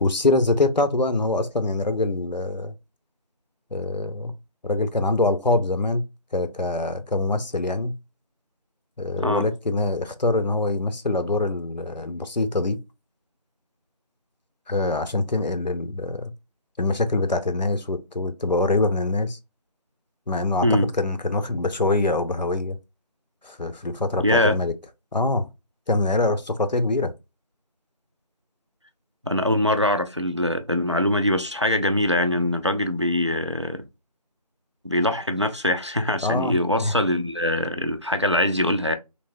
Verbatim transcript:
والسيرة الذاتية بتاعته بقى ان هو اصلا يعني راجل آه، آه، راجل كان عنده ألقاب زمان ك ك كممثل يعني، آه، اه ولكن اختار ان هو يمثل الادوار ال- البسيطة دي، آه، عشان تنقل ال- المشاكل بتاعت الناس وت- وتبقى قريبة من الناس، مع انه اعتقد امم كان كان واخد بشوية او بهوية في في الفترة بتاعت يا الملك. اه كان من عيلة ارستقراطية كبيرة. انا اول مره اعرف ال- المعلومه دي، بس حاجه جميله يعني ان الراجل بي بيضحي بنفسه يعني عشان اه يوصل ال- الحاجه اللي عايز يقولها يعني.